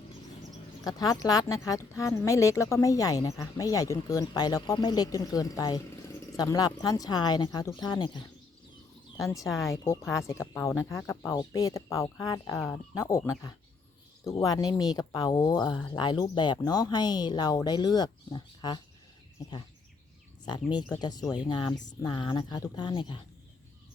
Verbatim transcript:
กระทัดรัดนะคะทุกท่านไม่เล็กแล้วก็ไม่ใหญ่นะคะไม่ใหญ่จนเกินไปแล้วก็ไม่เล็กจนเกินไปสำหรับท่านชายนะคะทุกท่านเนี่ยค่ะท่านชายพกพาใส่กระเป๋านะคะกระเป๋าเป้กระเป๋าคาดเอ่อหน้าอกนะคะทุกวันนี้มีกระเป๋าเอ่อหลายรูปแบบเนาะให้เราได้เลือกนะคะนี่ค่ะสันมีดก็จะสวยงามหนานะคะทุกท่านเนี่ยค่ะ